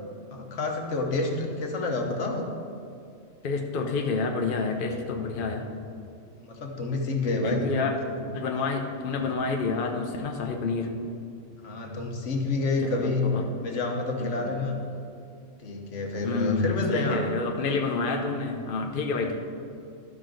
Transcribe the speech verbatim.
खा सकते हो, टेस्ट कैसा लगा बताओ। टेस्ट तो ठीक है यार, बढ़िया है, टेस्ट तो बढ़िया है। मतलब तुम भी सीख गए थैंक यू भाई। यार, तुमने बनवा ही तुमने बनवा ही दिया आज मुझसे ना शाही पनीर। हाँ तुम सीख भी गए, चलो कभी तो। मैं जाऊंगा तो खिला देना। ठीक है फिर फिर हम्म, मिलते हैं सही कह हाँ। रहे हो, अपने लिए बनवाया तुमने। हाँ ठीक है भाई।